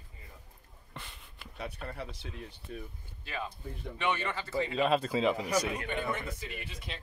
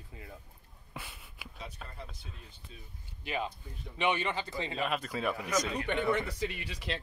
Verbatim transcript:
clean it up. That's kind of how the city is too. Yeah. No, you don't have to clean it up. You don't have to clean up in the city. Anywhere in the city, you just can't